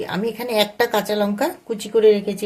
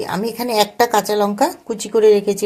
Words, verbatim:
আমি এখানে একটা কাঁচা লঙ্কা কুচি করে রেখেছি।